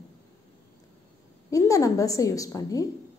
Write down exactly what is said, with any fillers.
இந்த நம்பர்ஸை யூஸ் பண்ணி